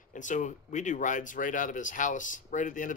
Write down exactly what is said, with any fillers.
And so we do rides right out of his house, right at the end of